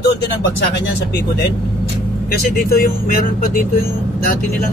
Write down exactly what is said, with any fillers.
Doon din ang bagsakan niyan sa Pico din. Kasi dito yung, meron pa dito yung dati nilang